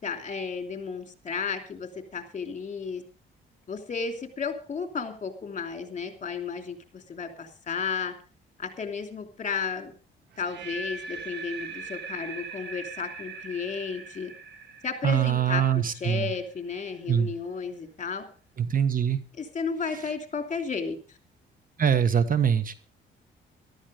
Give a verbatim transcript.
Tá, eh, demonstrar que você tá feliz, você se preocupa um pouco mais, né, com a imagem que você vai passar, até mesmo pra, talvez, dependendo do seu cargo, conversar com o cliente, se apresentar Ah, para o sim. chefe, né, Sim. reuniões e tal. Entendi. E você não vai sair de qualquer jeito. É, exatamente.